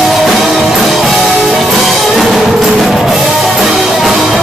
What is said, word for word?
(no speech)